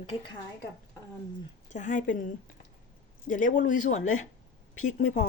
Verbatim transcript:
คล้ายๆกับจะให้เป็นอย่าเรียกว่าลุยสวนเลยพริกไม่พอ